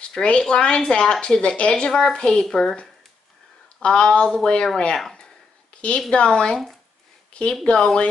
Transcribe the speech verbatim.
straight lines out to the edge of our paper all the way around. Keep going, keep going.